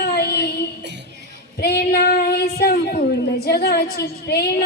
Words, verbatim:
प्रेरणा आहे संपूर्ण जगाची प्रेरणा